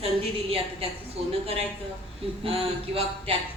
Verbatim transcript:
संधी दिली आता त्याचं सोनं करायचं किंवा त्यात